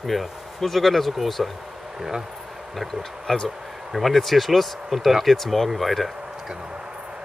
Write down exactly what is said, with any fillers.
Ja, muss sogar nicht so groß sein. Ja, na gut. Also, wir machen jetzt hier Schluss und dann ja. geht's morgen weiter. Genau.